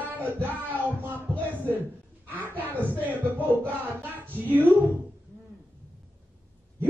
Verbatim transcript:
gotta die off my blessing. I gotta stand before God, not you.